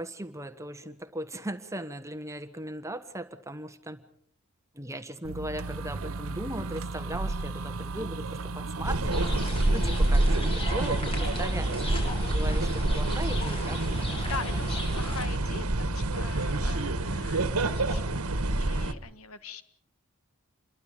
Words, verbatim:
Спасибо, это очень такой ц- ценная для меня рекомендация, потому что я, честно говоря, когда об этом думала, представляла, что я туда приду и буду просто подсматривать, ну, типа, как все это делают, и повторять. Ты говоришь, что это плохая идея, да? Они вообще